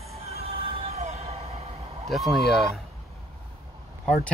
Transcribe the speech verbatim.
Definitely a hard time.